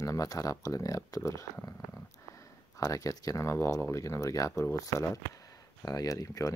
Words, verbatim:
nima talab qilinyapti, bir harakatga nima bog'liqligini bir gapirib o'tsalar, agar imkon